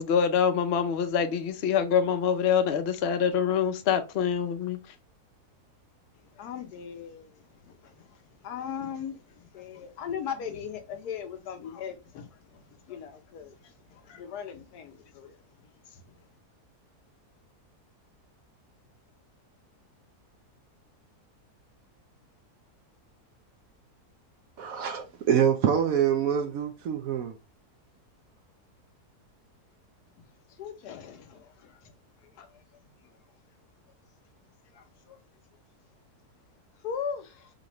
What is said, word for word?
going on. My mama was like, "Did you see her grandmama over there on the other side of the room? Stop playing with me." I'm dead. Um, dead. I knew my baby he- head was gonna be heavy, you know, because we're running the family for real. Your forehead must do too, huh? Okay. Whew.